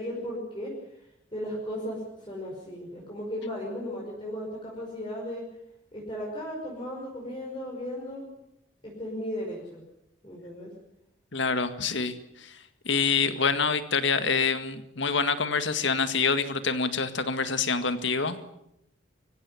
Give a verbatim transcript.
el porqué de las cosas son así. Es como que invadimos nomás, yo tengo esta capacidad de estar acá, tomando, comiendo, viendo, este es mi derecho, ¿entendés? Claro, sí. Y bueno, Victoria, eh, muy buena conversación, así yo disfruté mucho de esta conversación contigo.